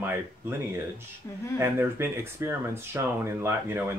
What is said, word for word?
my lineage, mm-hmm. and there's been experiments shown in, you know, in